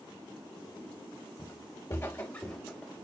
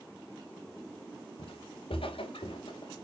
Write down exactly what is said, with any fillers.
(no speech)